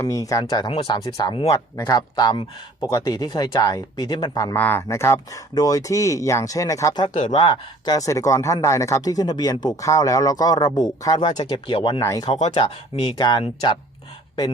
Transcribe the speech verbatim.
มีการจ่ายทั้งหมดสามสิบสามงวดนะครับตามปกติที่เคยจ่ายปีที่ผ่านมานะครับโดยที่อย่างเช่นนะครับถ้าเกิดว่าเกษตรกรท่านใดนะครับที่ขึ้นทะเบียนปลูกข้าวแล้วแล้วก็ระบุคาดว่าจะเก็บเกี่ยววันไหนเขาก็จะมีการจัดเป็น